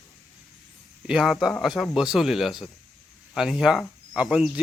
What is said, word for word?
ह्या आता अशा बसवलेल्या असतात आणि ह्या आपण जी